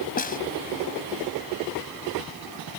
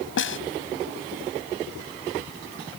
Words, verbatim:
(no speech)